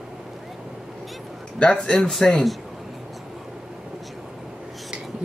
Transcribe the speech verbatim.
That's insane.